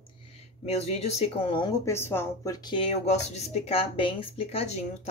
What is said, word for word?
Meus vídeos ficam longos, pessoal, porque eu gosto de explicar bem explicadinho, tá?